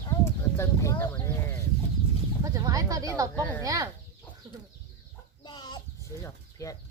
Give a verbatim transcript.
真皮的嘛呢？他怎么爱到你老公呢？谁有偏？